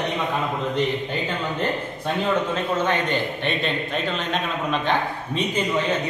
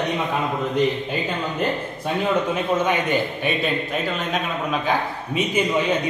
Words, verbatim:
அதிகமாக காணப்படுறது. டைட்டன் வந்து சனியோட துணைக்கோள் தான் இது டைட்டன். டைட்டன்ல என்ன காணப்படும்னாக்கா மீத்தேன் வாயு அதிகம்